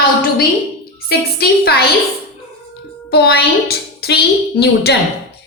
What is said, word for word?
out to be sixty-five point three Newton.